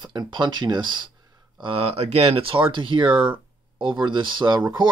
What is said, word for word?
and punchiness. Uh, again, it's hard to hear over this uh, recording.